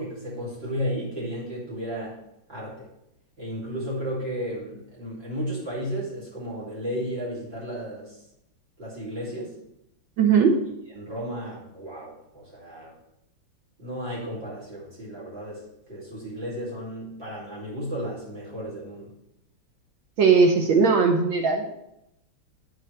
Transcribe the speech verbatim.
se construye ahí querían que tuviera arte. E incluso creo que en, en muchos países es como de ley ir a visitar las, las iglesias. Uh-huh. Y en Roma, wow, o sea, no hay comparación. Sí, la verdad es que sus iglesias son, para a mi gusto, las mejores del mundo. Sí, sí, sí, no, en general.